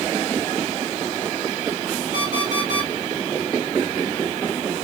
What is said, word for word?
(no speech)